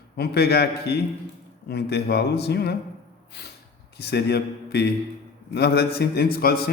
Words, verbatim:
Vamos pegar aqui um intervalozinho, né? Que seria P. Na verdade, a gente escolhe sempre